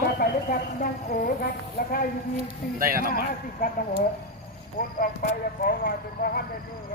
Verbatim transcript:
ไปเลยครับน้องโอครับราคาอยู่ที่สี่สิบห้าสิบครับน้องโอโอนออกไปจะขอมาเป็นว่าห้าเมนู